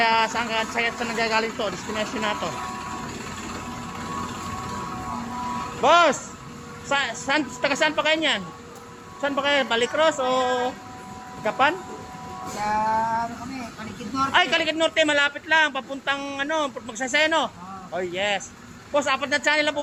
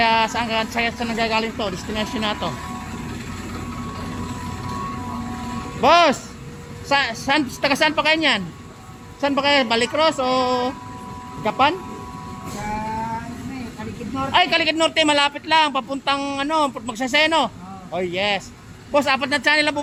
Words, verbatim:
Kaya saan kaya sayat sa nagagaling to? Destination na to. Boss! Sa, saan, taga saan pa kayo niyan? Saan pa kayo? Balicross o Gapan? Sa ano kami? Caligid Norte. Ay, Caligid Norte. Malapit lang. Papuntang ano, Magsaseno. Oh, oh yes. Boss, apat na channel lang po.